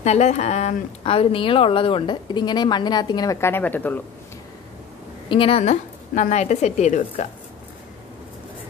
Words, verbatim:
നല്ല ആ ഒരു നീളം ഉള്ളത് കൊണ്ട് ഇതിങ്ങനെ മണ്ണിനകത്ത് ഇങ്ങനെ വെക്കാനേ പറ്റത്തുള്ളൂ. ഇങ്ങനെ ഒന്ന് നന്നായിട്ട് സെറ്റ് ചെയ്ത് വെക്കുക.